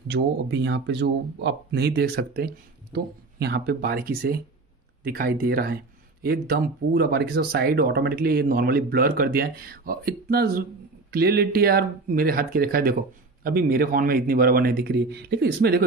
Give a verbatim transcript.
जो अभी यहाँ पे जो आप नहीं देख सकते, तो यहाँ पे बारीकी से दिखाई दे रहा है एकदम पूरा बारीकी से। साइड ऑटोमेटिकली ये नॉर्मली ब्लर कर दिया है और इतना क्लियरिटी यार मेरे हाथ की रेखा है देखो, अभी मेरे फ़ोन में इतनी बराबर नहीं दिख रही है, लेकिन इसमें देखो